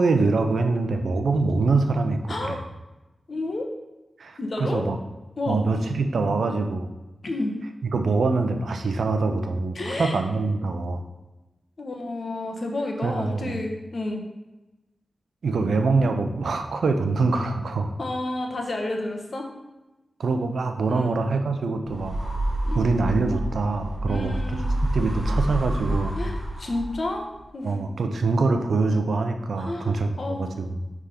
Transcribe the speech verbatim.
에 넣으라고 했는데 먹은 먹는 사람이 있고 그래. 응? 그래서 진짜로? 막 어, 어. 며칠 있다 와가지고 이거 먹었는데 맛이 이상하다고 너무 하나도 안 먹는다고. 와, 대박이다. 그래가지고 어떻게, 응. 이걸 왜 먹냐고 코에 넣는 거라고. 아, 다시 알려드렸어? 그러고 막 뭐라 응. 뭐라 해가지고 또 막 우리는 알려줬다. 그러고 또 씨씨티비 또 찾아가지고 진짜? 어, 또 증거를 보여주고 하니까 경찰 어, 와가지고